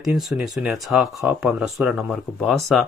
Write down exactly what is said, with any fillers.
तीन शून्य शून्य छ ख पन्ध्र सोह्र नम्बरको बस